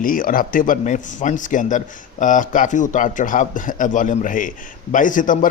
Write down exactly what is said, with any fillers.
ली और हफ्ते भर में फंड्स के अंदर काफ़ी उतार चढ़ाव वॉल्यूम रहे। बाईस सितंबर